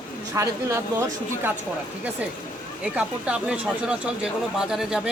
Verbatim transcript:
সাড়ে তিন হাত বহর সুতি কাজ করা, ঠিক আছে। এই কাপড়টা আপনি সচরাচর যে কোনো বাজারে যাবে